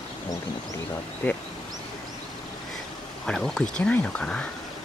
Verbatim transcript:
大きな鳥居があって、あれ奥行けないのかな。